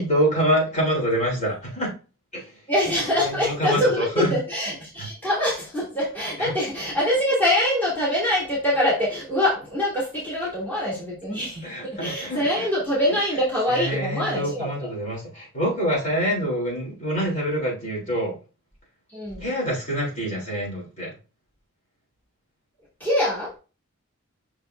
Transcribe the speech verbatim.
どうかま、かまと出ました。いや、ダメだ、そのかまとじゃ、だって、私がさやえんどう食べないって言ったからって、うわ、なんか素敵だなと思わないでしょ、別に。さやえんどう食べないんだ、可愛いとか思わないでしょ。かまと出ました。僕はさやえんどうを何で食べるかっていうと、うん、ケアが少なくていいじゃん、さやえんどうって。ケア